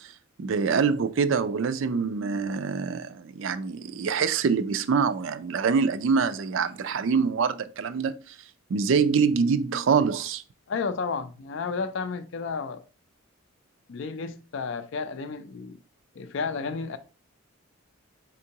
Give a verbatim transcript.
بقلبه كده ولازم آه، يعني يحس اللي بيسمعه. يعني الأغاني القديمة زي عبد الحليم ووردة الكلام ده مش زي الجيل الجديد خالص. أيوه طبعًا، يعني أنا بدأت أعمل كده playlist فيها الأغاني ال فيها الأغاني